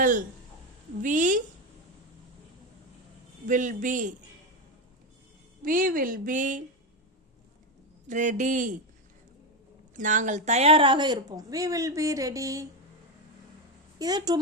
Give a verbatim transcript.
We will be. We will be ready. நாங்கள் தயாராக இருப்போம். We will be ready. இது